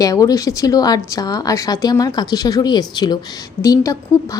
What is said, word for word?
ট্যাগর এসেছিলো আর যা আর সাথে আমার কাকি শাশুড়ি এসেছিলো। দিনটা খুব